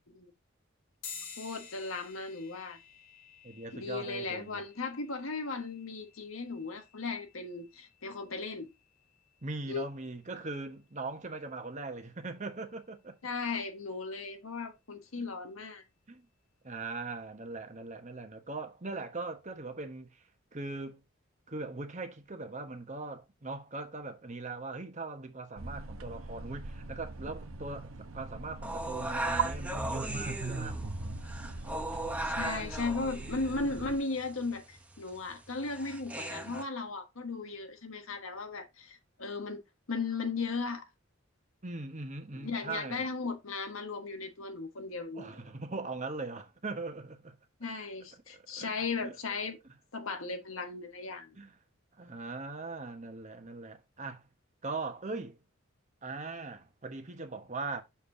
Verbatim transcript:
โคตรจะล้ำมาหนูว่าไอเดียสุดยดีอดเลยพี่บอลเลยแหละพี่บอลถ้าพี่บอลถ้าพี่บอลมีจริงเนี่ยหนูนะคนแรกจะเป็นเป็นคนไปเล่นมีเนาะมีก็คือน้องใช่ไหมจะมาคนแรกเลย ใช่หนูเลยเพราะว่าคนขี้ร้อนมากอ่านั่นแหละนั่นแหละนั่นแหละนะก็นั่นแหละก็ก็ถือว่าเป็นคือคือแบบอุ้ยแค่คิดก็แบบว่ามันก็เนาะก็ก็แบบอันนี้แล้วว่าเฮ้ยถ้าเราดึงความสามารถของตัวละครอุ้ยแล้วก็แล้วตัวความสามารถของการ์ตู Oh, นเนี่ยมันได้ I มันเย know อะมากเลยนะ you. Oh, ใช่ I ใช่เพราะ know แบบมันมัน you. มันมีเยอะจนแบบหนูอ่ะก็เลือกไม่ถูกเหมือนกันเพราะ And ว่าเราอ่ะก็ดูเยอะใช่ไหมคะแต่ว่าแบบเออมันมันมันเยอะอ่ะอืมอืมอืมอืมอยากใช่อยากได้ทั้งหมดมามารวมอยู่ในตัวหนูคนเดียวอย่างโอ้ นี้ เอางั้นเลยเหรอ ใช่ใช้แบบใช้สะบัดเลยพลังแต่ละอย่างอ่านั่นแหละนั่นแหละอ่ะก็เอ้ยอ่าพอดีพี่จะบอกว่า